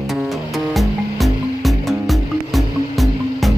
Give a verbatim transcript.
(no speech)